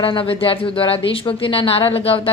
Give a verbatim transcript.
શાળાના વિદ્યાર્થીઓ દ્વારા દેશભક્તિના નારા લગાવતા